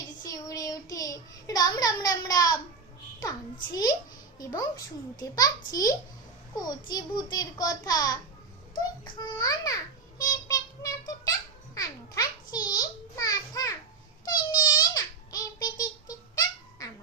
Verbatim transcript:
শিউরে উঠে রাম রাম রাম রাম টানছি এবং শুনতে পাচ্ছি কচি ভূতের কথা। তুই খা না, এই পেটনা দুটা আমি খাচ্ছি মাথা, তুই নে না এই পেটিকটা